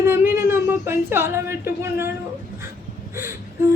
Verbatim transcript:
మీద నమ్మ పని చాలా పెట్టుకున్నాడు.